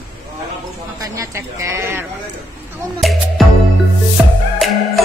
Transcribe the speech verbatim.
Makanya ceker.